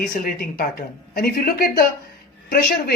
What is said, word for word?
decelerating pattern. And if you look at the pressure wave,